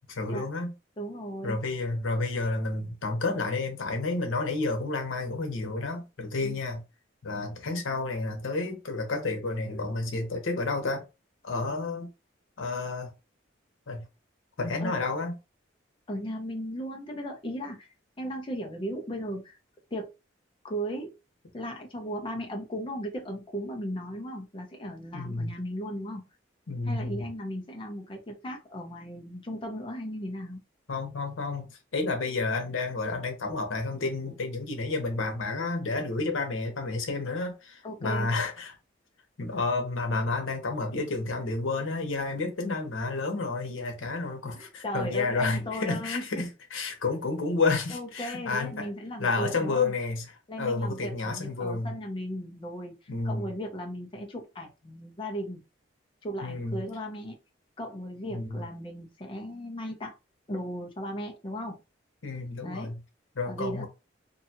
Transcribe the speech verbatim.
Sự Dạ, luôn á. đúng rồi. Rồi bây giờ rồi bây giờ là mình tổng kết lại đi em, tại thấy mình nói nãy giờ cũng lan man cũng hơi nhiều rồi đó. Đầu tiên nha, là tháng sau này là tới là có tiệc rồi này, bọn mình sẽ tổ chức ở đâu ta? Ở uh, Hội Án nó ở Ờ, đâu á? ở nhà mình luôn. Thế bây giờ ý là em đang chưa hiểu cái ví dụ bây giờ tiệc cưới lại cho bố ba mẹ ấm cúng đúng không? Cái tiệc ấm cúng mà mình nói đúng không? Là sẽ ở Ừ. làm ở nhà mình luôn đúng không? Ừ. Hay là ý anh là mình sẽ làm một cái tiệc khác ở ngoài trung tâm nữa hay như thế nào? Không không không, ý là bây giờ anh đang gọi là anh đang tổng hợp lại thông tin trên những gì nãy giờ mình bàn bạc á, để anh gửi cho ba mẹ ba mẹ xem nữa. Ok. Mà ờ, mà mà mà anh đang tổng hợp với trường thì anh bị quên á, do em biết tính anh mà lớn rồi, già cả rồi, còn còn Trời già ơi rồi. anh tôi ơi. cũng cũng cũng quên. Ok, thế thì À, mình sẽ làm là ở tiệc sân đúng vườn không? nè. Lên Ờ, mình một làm tiệc tiệc nhỏ ở sân ở vườn. sân nhà mình rồi Ừ. cộng với việc là mình sẽ chụp ảnh gia đình, chụp lại ảnh cưới Ừ. cho ba mẹ, cộng với việc Ừ. là mình sẽ may tặng đồ cho ba mẹ đúng không? Ừ, đúng rồi. Đấy, Rồi còn gì còn nữa? một